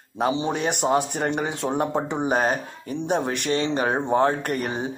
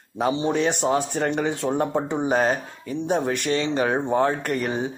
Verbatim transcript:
நம்முடைய சாஸ்திரங்களில் சொல்லப்பட்டுள்ள இந்த விஷயங்கள் வாழ்க்கையில்